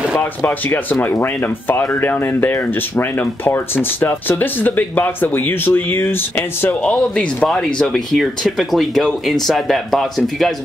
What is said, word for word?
The box box, you got some like random fodder down in there and just random parts and stuff. So this is the big box that we usually use. And so all of these bodies over here typically go inside that box. And if you guys